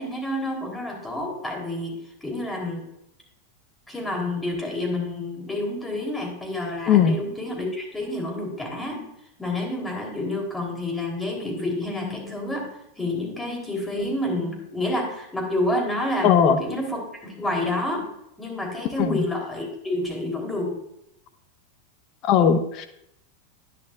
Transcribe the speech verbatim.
Mình thấy nó nó cũng rất là tốt, tại vì, kiểu như là, khi mà điều trị mình đi đúng tuyến nè, bây giờ là đi Ừm. đúng tuyến hoặc đi chuyển tuyến thì vẫn được trả. Mà nếu như mà ví dụ như cần thì làm giấy biệt viện hay là các thứ á, thì những cái chi phí mình nghĩa là mặc dù á nó là, Ờ. kiểu như, nó phân cái quầy đó, nhưng mà cái cái Ừm. quyền lợi điều trị vẫn được. Ừ.